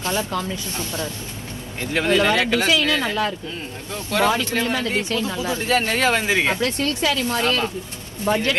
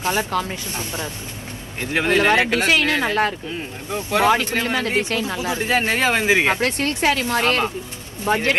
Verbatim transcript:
Colour combination சூப்பரா இருக்கு. இதுல வந்து நிறைய கலர்ஸ் நல்லா இருக்கு. இப்போ பாடி ஃபுல்லா அந்த டிசைன் நல்லா இருக்கு. புது டிசைன் நிறைய வந்திருக்கு. அப்படியே சில்க் saree மாதிரியே இருக்கு. பட்ஜெட்